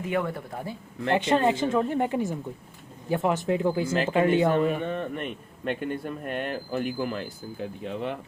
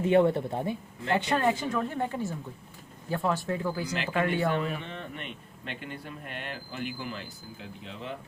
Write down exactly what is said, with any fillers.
दिया हुआ है तो बता दें। एक्शन एक्शन छोड़िए मैकेनिज्म कोई, या फॉस्फेट को किसी ने पकड़ लिया हो। नहीं मैकेनिज्म है ओलिगोमाइसिन का दिया हुआ,